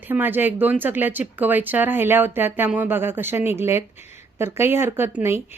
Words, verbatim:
हे माझ्या एक दोन चकल्या चिपकवायच्या राहिल्या होत्या, त्यामुळे बघा कशा निघल्यात. तर काही हरकत नाही.